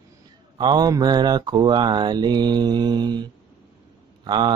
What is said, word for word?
عمرك وعليه